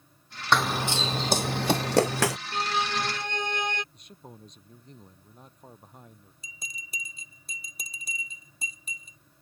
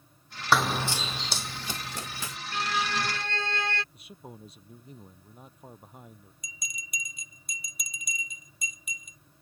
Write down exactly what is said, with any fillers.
The ship owners of New England were not far behind their